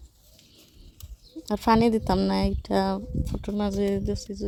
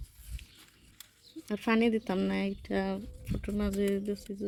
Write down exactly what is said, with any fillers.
আর পানি দিতাম না, এটা ফটোর মাঝে